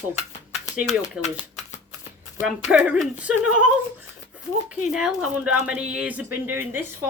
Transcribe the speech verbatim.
for serial killers. Grandparents and all. Fucking hell, I wonder how many years they've been doing this for.